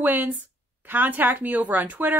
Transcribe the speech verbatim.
wins, contact me over on Twitter.